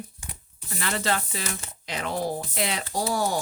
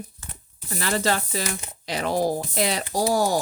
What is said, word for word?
I'm not a doctor at all, at all.